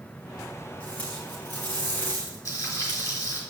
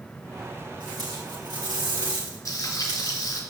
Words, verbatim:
(no speech)